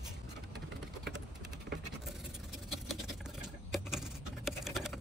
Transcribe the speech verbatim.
(no speech)